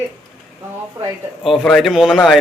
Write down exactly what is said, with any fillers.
ഓഫറായിട്ട് മൂന്നെണ്ണം ആയിരം